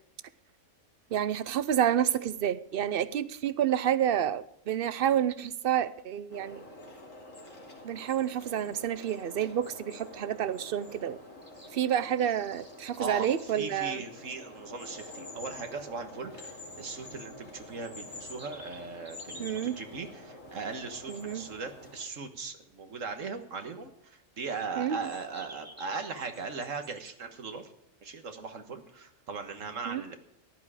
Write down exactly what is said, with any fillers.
يعني هتحافظ على نفسك ازاي؟ يعني اكيد في كل حاجة بنحاول نحسها، يعني بنحاول نحافظ على نفسنا فيها، زي البوكس بيحط حاجات على وشهم كده. في بقى حاجة تحافظ اه، عليك في ولا؟ في في نظام السيفتي. اول حاجه صباح الفل، السوت اللي انت بتشوفيها بيلبسوها آه، في الموتو مم. جي بي، اقل سوت من مم. السودات السوتس الموجوده عليهم عليهم دي، آه، آه، مم. آه، آه، اقل حاجه اقل حاجه عشرين ألف دولار. ماشي، ده صباح الفل. طبعا لانها منع، مم.